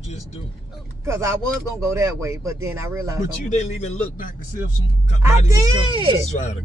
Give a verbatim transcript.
Just do. Cause I was gonna go that way, but then I realized. But you didn't even look back to see if somebody I did. was coming. Just try to